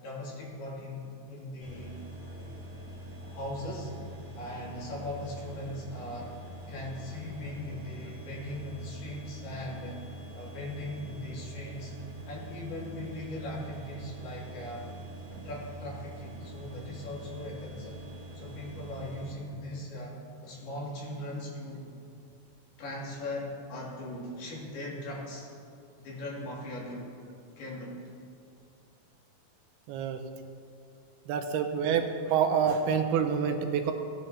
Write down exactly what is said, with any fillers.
domestic work in, in the houses, and some of the students uh, can see being in the begging in the streets and uh, vending in the streets, and even illegal activities like uh, drug trafficking. So that is also a concern. So people are using these uh, small children to transfer or to ship their drugs, the drug mafia cable. Uh, that's a very pa- uh, painful moment because